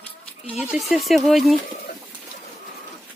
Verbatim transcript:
Їдеся сьогодні.